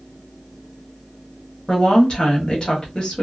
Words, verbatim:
For a long time they talked this way